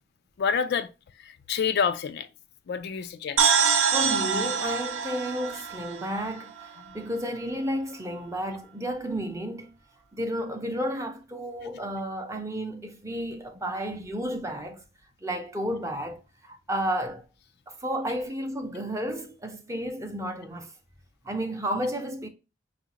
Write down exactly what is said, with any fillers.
What are the trade-offs in it? What do you suggest? For me, I think sling bag because I really like sling bags. They are convenient. They don't. We don't have to. Uh, I mean, if we buy huge bags like tote bag, uh, for I feel for girls, a space is not enough. I mean, how much of a space?